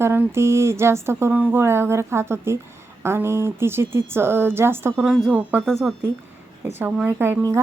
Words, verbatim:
कारण ती जास्त करून गोळ्या वगैरे खात होती आणि तिची ती जास्त करून झोपतच होती, त्याच्यामुळे काही मी